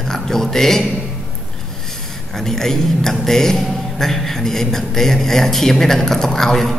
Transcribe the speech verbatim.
ạt vô tế anh ấy đăng tế này anh ấy đăng tế anh ấy chiếm cái đang có tóc ao vậy